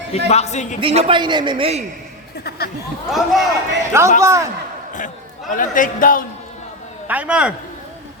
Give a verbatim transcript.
Kickboxing, kickboxing. Hindi nyo pa in-M M A. Round one! Walang takedown. Timer!